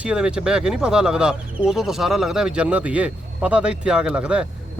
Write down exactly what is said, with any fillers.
ਇਹਦੇ ਵਿੱਚ ਬਹਿ ਕੇ ਨਹੀਂ ਪਤਾ ਲੱਗਦਾ, ਉਦੋਂ ਤਾਂ ਸਾਰਾ ਲੱਗਦਾ ਵੀ ਜੰਨਤ ਹੀ ਹੈ, ਪਤਾ ਤਾਂ ਇੱਥੇ ਆ ਕੇ ਲੱਗਦਾ।